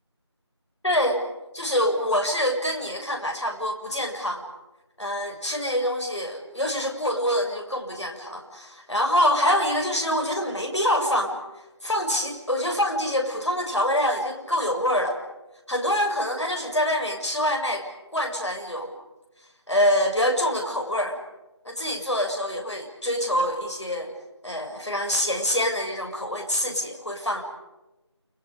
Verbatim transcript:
对，就是我是跟你的看法差不多，不健康。嗯、吃那些东西，尤其是过多的，那就更不健康。然后还有一个就是，我觉得没必要放放其，我觉得放这些普通的调味料已经够有味儿了。很多人可能他就是在外面吃外卖惯出来那种呃比较重的口味儿，那自己做的时候也会追求一些呃非常咸鲜的这种口味刺激，会放